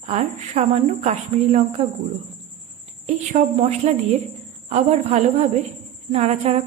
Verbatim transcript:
আর সামান্য কাশ্মীরি লঙ্কা গুঁড়ো। এই সব মশলা দিয়ে আবার ভালোভাবে নাড়াচাড়া